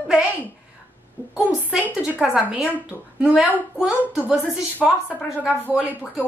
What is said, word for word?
Bem, o conceito de casamento não é o quanto você se esforça pra jogar vôlei porque o